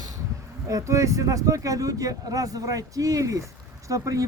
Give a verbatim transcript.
То есть настолько люди развратились, что принимают